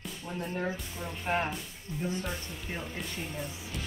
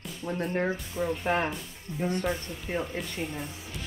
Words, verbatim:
when the nerves grow back, you'll start to feel itchiness.